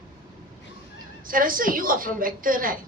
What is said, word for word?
So I say you are from Vector, right?